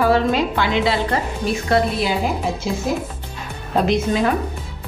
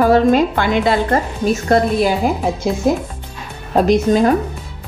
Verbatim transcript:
चावल में पानी डालकर मिक्स कर लिया है अच्छे से। अब इसमें हम